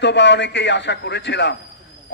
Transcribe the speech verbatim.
অনেকেই আশা করেছিলাম